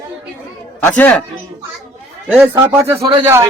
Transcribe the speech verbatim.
আছে? এই সাপ আছে, সরে যা।